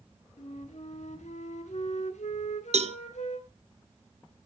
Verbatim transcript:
(no speech)